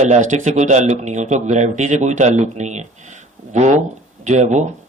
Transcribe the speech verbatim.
elastic से कोई ताल्लुक नहीं है, उसका ग्रेविटी से कोई ताल्लुक नहीं है, वो जो है वो